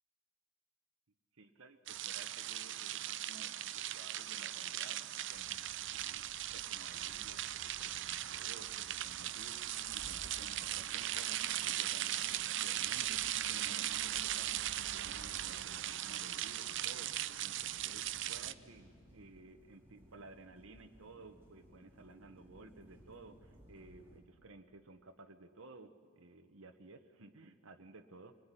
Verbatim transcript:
Sí, claro, y pues fuera de todo, ellos son como desligados de la realidad, ¿no? Entonces, sí, pues como hay libros que se presentó, que se presentó, y siempre conocer a personas que muy llegados a la parte del mundo, que normalmente no están en los libros y todo. Entonces, fuera de que eh, en- por la adrenalina y todo, pues, pueden estar lanzando golpes de todo, eh, ellos creen que son capaces de todo, eh, y así es, hacen de todo.